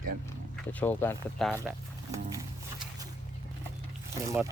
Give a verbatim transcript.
จะโชว์การสตาร์ทแหละนี่มอ